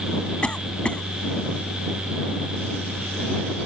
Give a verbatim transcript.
(no speech)